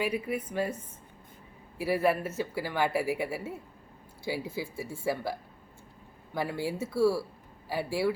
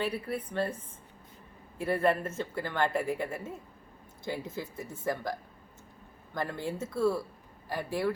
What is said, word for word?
Merry Christmas. ఈరోజు అందరు చెప్పుకునే మాట అదే కదండి, ట్వంటీ ఫిఫ్త్ డిసెంబర్. మనం ఎందుకు దేవుడి